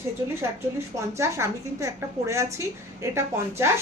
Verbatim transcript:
ছেচল্লিশ, আটচল্লিশ, পঞ্চাশ। আমি কিন্তু একটা পরে আছি, এটা পঞ্চাশ।